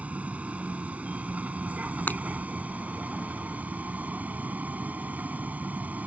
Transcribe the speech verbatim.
(no speech)